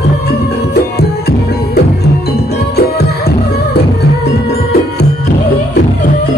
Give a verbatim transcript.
(no speech)